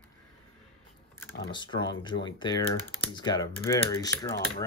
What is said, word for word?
on a strong joint there. He's got a very strong